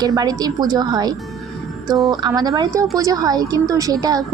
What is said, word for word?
অনেকের বাড়িতেই পুজো হয়, তো আমাদের বাড়িতেও পুজো হয়, কিন্তু সেটা